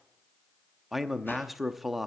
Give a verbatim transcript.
I am a master of philosophy.